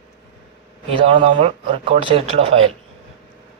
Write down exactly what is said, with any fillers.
ഇതാണ് നമ്മൾ റെക്കോർഡ് ചെയ്തിട്ടുള്ള ഫയൽ.